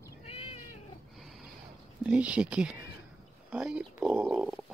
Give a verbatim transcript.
Видишь, які. Ай, по.